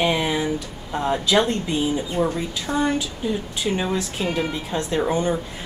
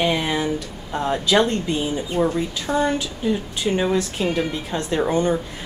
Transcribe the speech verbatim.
and uh, Jelly Bean were returned to, to Noah's kingdom because their owner